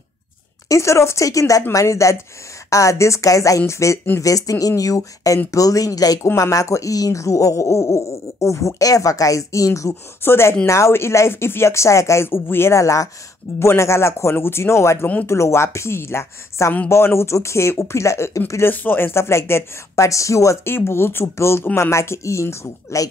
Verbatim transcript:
Instead of taking that money that uh, these guys are inv investing in you and building like umamako indlu or, or, or, or whoever, guys, indlu, so that now in life, if yakshaya, guys, ubuyela la bonakala khona ukuthi you know what, lo muntu lo waphila, sambona ukuthi okay uphila impilo so and stuff like that, but she was able to build umamake indlu, like